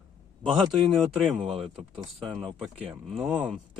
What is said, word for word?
багато і не отримували, тобто все навпаки. Ну,